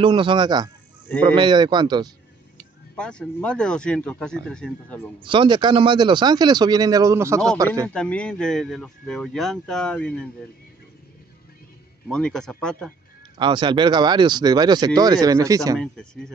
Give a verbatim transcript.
¿Alumnos son acá? ¿Un eh, promedio de cuántos? Pasan más de doscientos, casi trescientos alumnos. ¿Son de acá nomás de Los Ángeles o vienen de algunas otras no, partes? No, vienen también de, de, los, de Ollanta, vienen de Mónica Zapata. Ah, o sea, alberga varios, de varios sectores, sí, se benefician. Sí,